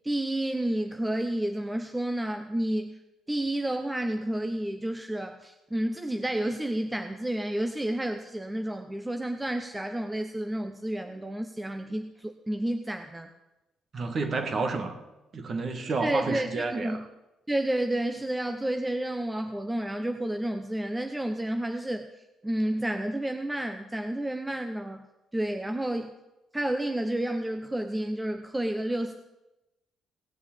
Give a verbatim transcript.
第一，你可以怎么说呢？你第一的话，你可以就是，嗯，自己在游戏里攒资源，游戏里它有自己的那种，比如说像钻石啊这种类似的那种资源的东西，然后你可以做，你可以攒的。嗯，可以白嫖是吧？就可能需要花费时对对，就是你间这样。对对对，是的，要做一些任务啊、活动，然后就获得这种资源。但这种资源的话，就是嗯，攒的特别慢，攒的特别慢呢。对，然后还有另一个就是要么就是氪金，就是氪一个六